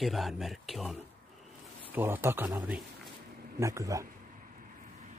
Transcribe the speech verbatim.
kevään merkki on tuolla takana niin näkyvä